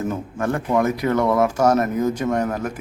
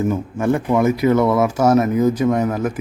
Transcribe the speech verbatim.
നല്ല ക്വാളിറ്റിയുള്ള വളർത്താൻ അനുയോജ്യമായ നല്ല